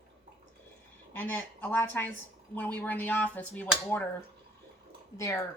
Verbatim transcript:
And that a lot of times when we were in the office, we would order their